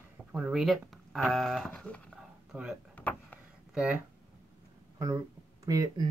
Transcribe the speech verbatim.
Want to read it? Uh, got it there. Want to read it?